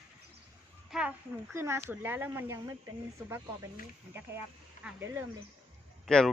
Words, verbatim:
ถ้าหนูขึ้นมาสุดแล้วแล้วมันยังไม่เป็นส่วนประกอบแบบนี้ผมจะขยับอ่ะเดี๋ยวเริ่มเลยแก้